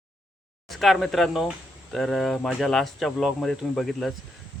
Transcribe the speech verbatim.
नमस्कार मित्रांनो, तर माझ्या लास्टच्या ब्लॉगमध्ये तुम्ही बघितलंच